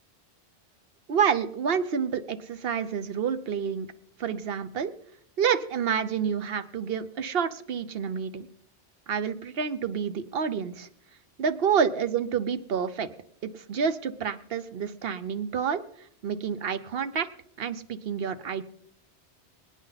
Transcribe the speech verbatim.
Well, one simple exercise is role playing. For example, let's imagine you have to give a short speech in a meeting. I will pretend to be the audience. The goal isn't to be perfect, it's just to practice the standing tall, making eye contact, and speaking your